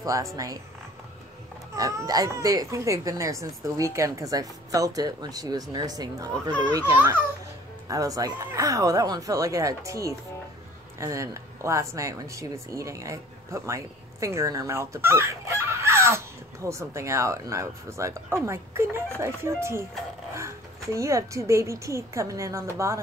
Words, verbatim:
last night. I, I they, I think they've been there since the weekend because I felt it when she was nursing over the weekend. I, I was like, ow, that one felt like it had teeth. And then last night when she was eating, I put my finger in her mouth to pull, to pull something out, and I was like, oh my goodness, I feel teeth. So you have two baby teeth coming in on the bottom.